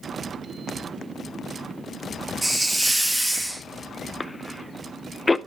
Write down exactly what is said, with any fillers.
(no speech)